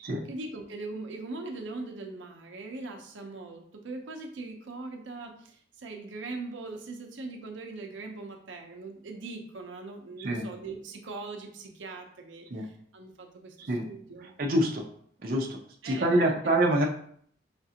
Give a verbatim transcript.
Ti Sì. dico che le ru il rumore delle onde del mare rilassa molto, perché quasi ti ricorda, sai, il grembo la sensazione di quando eri nel grembo materno e dicono, hanno non Sì. so, degli psicologi, psichiatri Sì. hanno fatto questo Sì. studio. È giusto, è giusto. S ci fa Eh, è rilassare maga